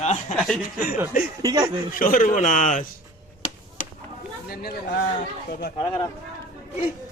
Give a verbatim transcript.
ঠিক আছে সর্বনাশ খারাপ খারাপ